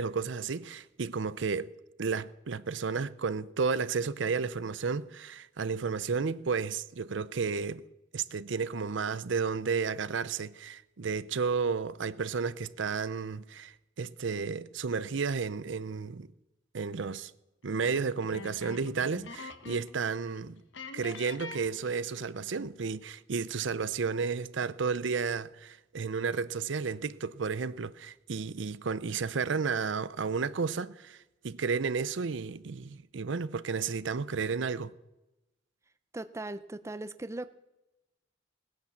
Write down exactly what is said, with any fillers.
o cosas así, y como que las, las personas con todo el acceso que hay a la información, a la información, y pues yo creo que este, tiene como más de dónde agarrarse. De hecho, hay personas que están este, sumergidas en, en, en los medios de comunicación digitales y están creyendo que eso es su salvación. Y, y su salvación es estar todo el día en una red social, en TikTok, por ejemplo, y, y, con, y se aferran a, a una cosa y creen en eso y, y, y bueno, porque necesitamos creer en algo. Total, total, es que es lo